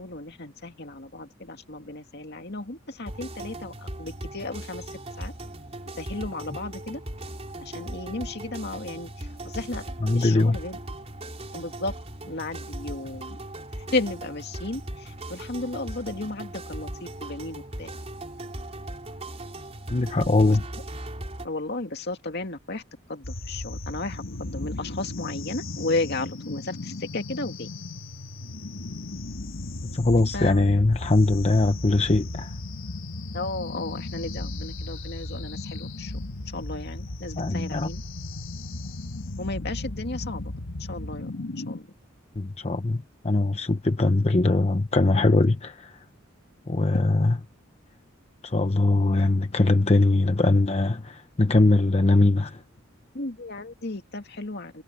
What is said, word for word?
وإن إحنا نسهّل على بعض كده عشان ربنا يسهّل علينا، وهُم ساعتين تلاتة و بالكتير أوي خمس، ست ساعات، نسهّلهم على بعض كده عشان إيه، نمشي كده مع يعني أصل إحنا نعدّي اليوم. الشغل غير بالضبط، نعدّي اليوم نبقى ماشيين والحمد لله الله ده اليوم عدّى وكان لطيف وجميل وبتاع. عندِك حق والله. آه والله، بس هو الطبيعي إنك رايح تتقدّر في الشغل، أنا رايحة أتقدّر من أشخاص معيّنة وراجعة على طول، مسافة السكة كده وجاية. بس خلاص ف يعني الحمد لله على كل شيء. آه، آه، إحنا ندعي ربنا كده ربنا يرزقنا ناس حلوة في الشغل إن شاء الله يعني، ناس آمين بتسهّل يا رب. علينا وما يبقاش الدنيا صعبة، إن شاء الله يا رب، إن شاء الله. إن شاء الله. أنا مبسوط جدًا بالمكالمة الحلوة دي، وإن شاء الله يعني نتكلم تاني نبقى ن نكمّل نميمة. عندي عندي كتاب حلو عن